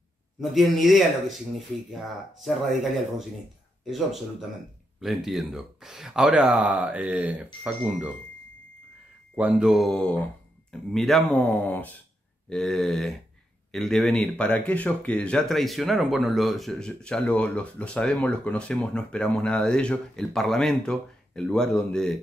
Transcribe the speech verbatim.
no tienen ni idea de lo que significa ser radical y alfonsinista. Eso absolutamente. Le entiendo. Ahora, eh, Facundo, cuando miramos eh, el devenir, para aquellos que ya traicionaron, bueno, lo, ya lo, lo, lo sabemos, los conocemos, no esperamos nada de ellos, el Parlamento, el lugar donde